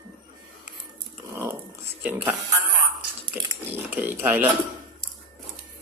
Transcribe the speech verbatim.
哦，先看，可以可以开了。